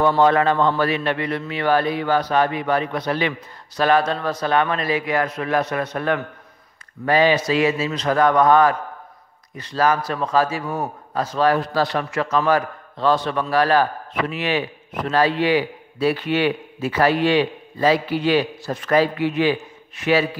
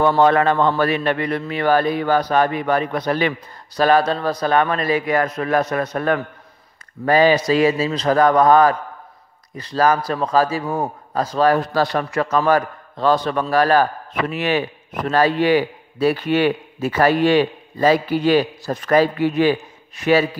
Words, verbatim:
व मौलाना मोहम्मदिन नबील उम्मी व अलैहि व सहाबी बारिक वसल्लम सलातन व सलामन अलैका या रसूलुल्लाह सल्लल्लाहु अलैहि वसल्लम। मैं सैयद नईम सदाबहार इस्लाम से मुखातिब हूँ। अस्वाए हुस्ना शम्स कमर गौस बंगाला, सुनिए, सुनाइए, देखिए, दिखाइए, लाइक कीजिए, सब्सक्राइब कीजिए, शेयर कीजिए।